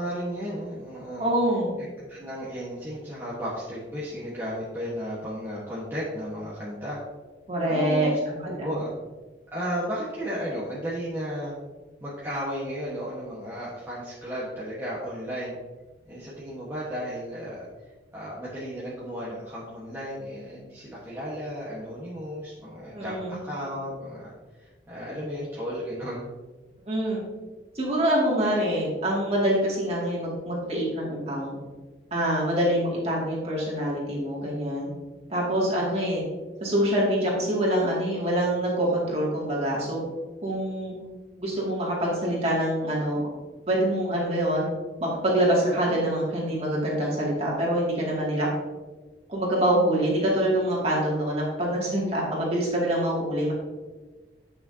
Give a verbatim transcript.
Mahalin 'yan, mga Oo. efekto ng N-Sync tsaka Backstreet Boys ginagamit pa 'yan na pang, ah, content ng mga kanta. Eh, Correct, sa tingin mo, ah, correct. ah, bakit kaya ano ang dali na mag-away ngayon 'no, ng mga fans club talaga online? Eh, sa tingin mo ba dahil, ah, ah, madali na lang gumawa ng account online, eh, hindi sila kilala, anonymous, mga dump Mm. account, mga, ah, alam mo 'yun, troll gano'n? Hmm, siguro ano nga, eh, ang madali kasi nga ngayon mag mag-create ng account. Ah, madali mong itago yung personality mo, ganyan. Tapos ano, eh, sa social media kasi walang ano, eh, walang nagkokontrol kumbaga. So, kung gusto mong makapagsalita ng ano, puwede mong alam mo yun, makapaglabas ka kaagad ng mga hindi magagandang salita pero hindi ka naman nila kumbaga mahuhuli. Hindi katulad nung mga fandom noon na 'pag nagsalita ka mabilis ka nilang mahuhuli.